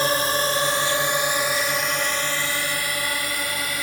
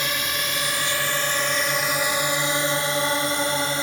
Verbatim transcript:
(no speech)